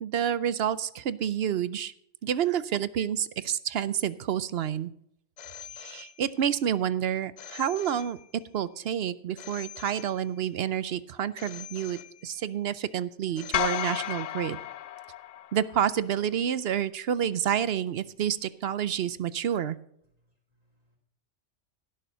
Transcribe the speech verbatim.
The results could be huge, given the Philippines' extensive coastline. It makes me wonder how long it will take before tidal and wave energy contribute significantly to our national grid. The possibilities are truly exciting if these technologies mature.